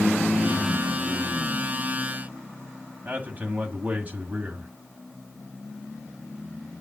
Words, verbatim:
Atherton led the way to the rear.